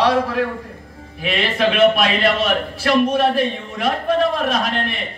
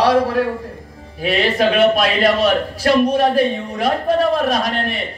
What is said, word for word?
फार बरे होते. हे सगळं पाहिल्यावर शंभूराजे युवराज पदावर राहण्याने